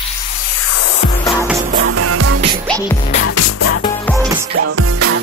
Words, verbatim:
Disco.